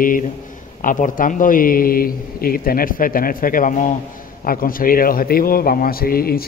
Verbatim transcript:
ir aportando y, y tener fe, tener fe que vamos a conseguir el objetivo, vamos a seguir